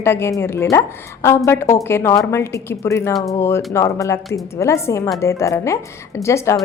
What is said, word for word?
ಏನಿರಲಿಲ್ಲ. But okay, normal ಟಿಕ್ಕಿ ಪುರಿ ನಾವು normal ಆಗಿ ತಿಂತೀವಲ್ಲ same ಅದೇ ಥರನೇ, ಜಸ್ಟ್